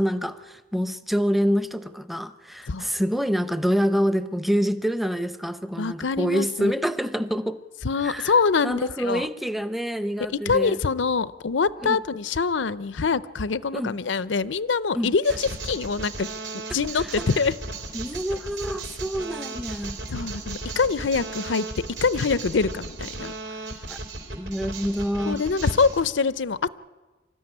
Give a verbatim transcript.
なんかもう常連の人とかがそう。すごいなんかドヤ顔でこう牛耳ってるじゃないですか、あそこのなんかわかり更衣ます。室みたいなのを。そう、そうなんです私もよ。息がね、で、苦いかに手で。その終わった後にシャワーに早く駆け込むかみたいので、みんなもう入り口付近をなんか陣取ってて、なるほど、そうなんや。そう、なんかいかに早く入っていかに早く出るかみたいな。なるほど。そうで、なんかそうこうしてるうちもあっ